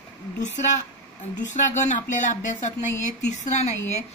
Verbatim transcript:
दुसरा दुसरा गण आपल्याला अभ्यासात नाहीये, तिसरा नाहीये.